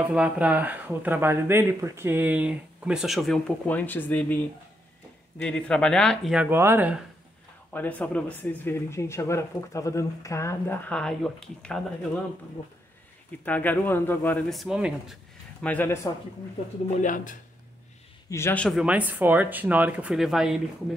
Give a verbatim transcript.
lá para o trabalho dele, porque começou a chover um pouco antes dele, dele trabalhar. E agora, olha só para vocês verem, gente, agora há pouco tava dando cada raio aqui, cada relâmpago. E tá garoando agora nesse momento. Mas olha só aqui como tá tudo molhado. E já choveu mais forte na hora que eu fui levar ele, começou